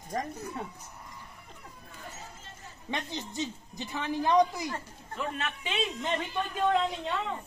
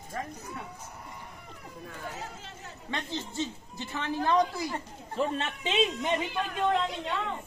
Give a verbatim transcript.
मैं किस जिठानी आओ तुई? तो नकती मैं भी तो जोड़ा नहीं आओ।